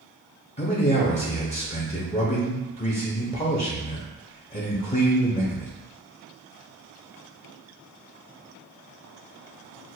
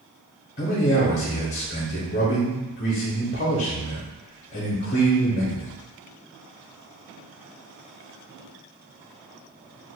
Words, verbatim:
How many hours he had spent in rubbing, greasing, and polishing them, and in cleaning the magnet.